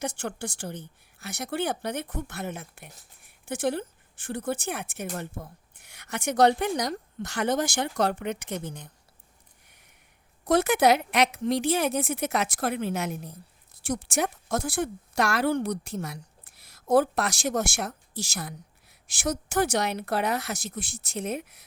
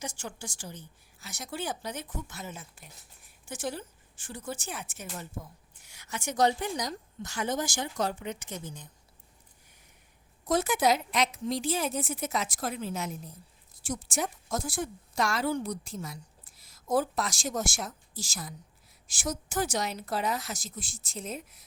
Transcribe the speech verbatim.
একটা ছোট্ট স্টোরি। আশা করি আপনাদের খুব ভালো লাগবে। তো চলুন শুরু করছি আজকের গল্প। আজকের গল্পের নাম ভালোবাসার কর্পোরেট কেবিনে। কলকাতার এক মিডিয়া এজেন্সিতে কাজ করে মৃণালিনী। চুপচাপ অথচ দারুণ বুদ্ধিমান। ওর পাশে বসা ঈশান, সদ্য জয়েন করা হাসিখুশি ছেলের